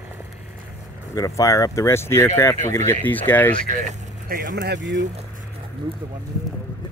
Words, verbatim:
We're going to fire up the rest of the aircraft. We're going to get these guys. Hey, I'm going to have you move the one minute over.